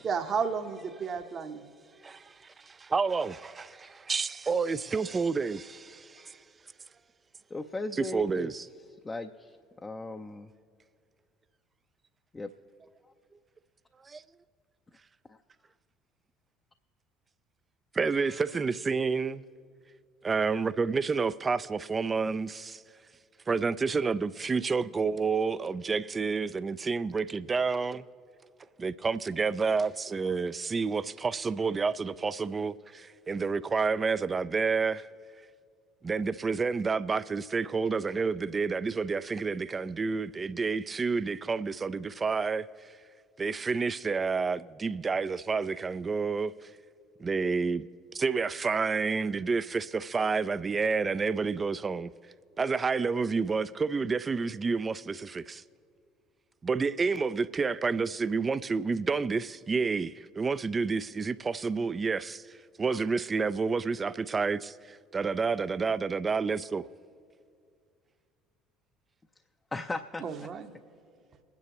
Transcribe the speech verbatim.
Yeah, how long is the P I planning? How long? Oh, it's two full days. So first two full days. Like, um, yep. First day, setting the scene, um, recognition of past performance, presentation of the future goal, objectives, and the team break it down. They come together to see what's possible, the art of the possible in the requirements that are there. Then they present that back to the stakeholders at the end of the day that this is what they are thinking that they can do. Day, day two, they come, they solidify. They finish their deep dives as far as they can go. They say we are fine. They do a fist of five at the end and everybody goes home. That's a high level view, but Kobe will definitely be able to give you more specifics. But the aim of the P I plan is to say, we want to, we've done this, yay. We want to do this. Is it possible? Yes. What's the risk level? What's risk appetite? Da da da da da da da da da. Let's go. All right.